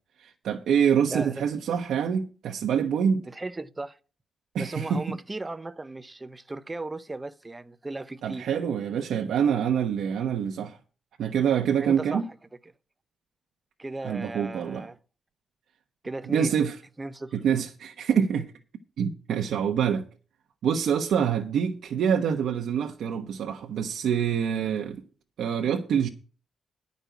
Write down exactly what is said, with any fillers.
طب ايه رص لا لا، تتحسب صح يعني تحسبها لي بوينت؟ تتحسب صح. بس هم هم كتير عامة، مش مش تركيا وروسيا بس يعني، طلع في طب كتير. حلو يا باشا، يبقى انا انا اللي انا اللي صح. احنا كده كده انت كام صح كام؟ كده كده كده قلب اخوك والله. كده اتنين اتنين. صفر. اتنين صفر. اتنين صفر. ماشي عقبالك. بص يا اسطى، هديك دي هتبقى لازم لها اختيارات بصراحة، بس آه، آه، رياضة الجيم